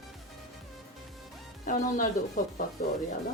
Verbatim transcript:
Hemen onları da ufak ufak doğrayalım.